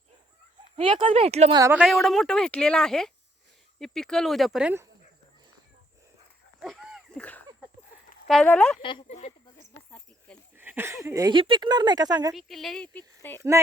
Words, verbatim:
एकच भेटलं मला बघा, एवढं मोठं भेटलेलं आहे. हे पिकल उद्यापर्यंत. काय झालं? ही पिकणार नाही का सांगा? नाही.